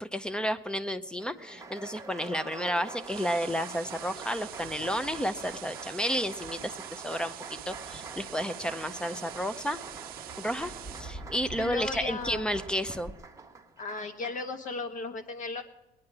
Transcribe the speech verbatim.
porque así no le vas poniendo encima. Entonces pones la primera base, que es la de la salsa roja, los canelones, la salsa de chamel, y encimita, si te sobra un poquito, les puedes echar más salsa rosa, roja. Y luego, luego le echas ya... el quema el queso. Ah, y ya luego solo los meten en el horno.